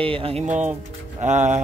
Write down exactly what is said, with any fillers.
Ang imo uh,